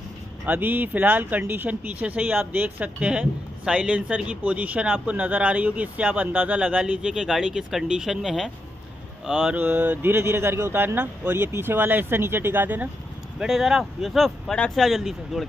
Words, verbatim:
अभी फ़िलहाल कंडीशन पीछे से ही आप देख सकते हैं, साइलेंसर की पोजीशन आपको नज़र आ रही होगी, इससे आप अंदाज़ा लगा लीजिए कि गाड़ी किस कंडीशन में है। और धीरे धीरे करके उतारना और ये पीछे वाला हिस्सा नीचे टिका देना। बेटे ज़रा यूसुफ फटाक से आ जल्दी से दौड़